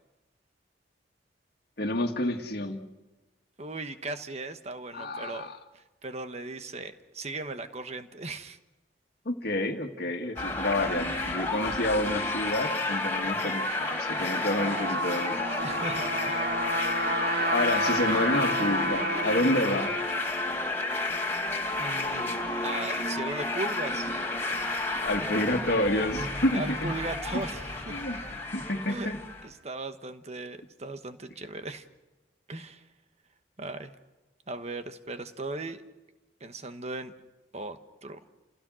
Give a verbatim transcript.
Tenemos conexión. Uy, casi eh, está bueno, pero, Ah, pero le dice, sígueme la corriente. ok, ok, eso es otra variante. Yo conocí a una ciudad en tenemos conexión, así que no tengo un poquito de miedo. Ahora, si se mueve una curva, ¿a dónde va? Mm, al cielo de pulgas, Al purgatorio. al purgatorio. Está bastante, está bastante chévere. Ay, a ver, espera, estoy pensando en otro.